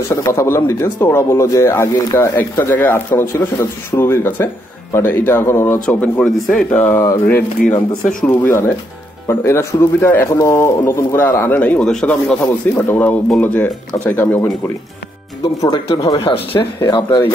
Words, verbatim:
সাথে কথা বললাম ডিটেলস, তো ওরা বললো যে আগে এটা একটা জায়গায় আটকানো ছিল, সেটা হচ্ছে সুরভির কাছে, বাট এটা এখন ওরা হচ্ছে ওপেন করে দিছে, এটা রেড গ্রিন আনতেছে, সুরভি আনে, বাট এরা সুরভিটা এখনো নতুন করে আর আনে নাই, ওদের সাথে আমি কথা বলছি, বাট ওরা বললো যে আচ্ছা এটা আমি ওপেন করি। একদম প্রোটেক্টেড ভাবে আসছে আপনার